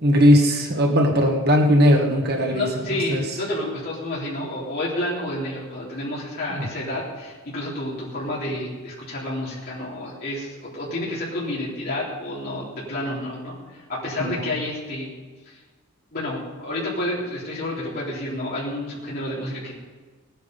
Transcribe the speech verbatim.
gris, o, bueno, perdón, blanco y negro, nunca era No, gris, sí, no entonces, te preocupes, todos somos así, ¿no? O, o es blanco o es negro. Cuando tenemos esa, esa edad, incluso tu, tu forma de, de escuchar la música, ¿no? Es, o, o tiene que ser con mi identidad, o no, de plano no, ¿no? A pesar de que hay este, bueno, ahorita puede, estoy seguro que tú puedes decir, ¿no? Hay un subgénero de música que